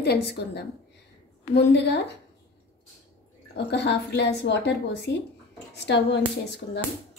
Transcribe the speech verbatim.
తెలుసుకుందాం. ముందుగా ఒక హాఫ్ గ్లాస్ వాటర్ పోసి స్టవ్ ఆన్ చేసుకుందాం.